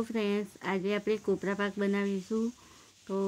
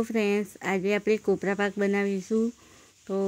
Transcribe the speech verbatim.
Friends, આજે આપણે કોપરા પાક બનાવીશું. તો